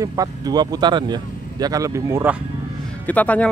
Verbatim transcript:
empat dua putaran ya, dia akan lebih murah. Kita tanya